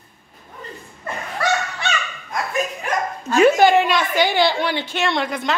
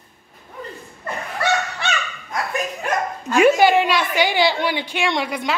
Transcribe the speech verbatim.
I think, I you think better not say that on the camera, because my